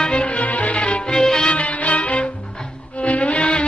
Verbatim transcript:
(no speech)